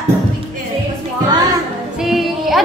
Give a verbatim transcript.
Si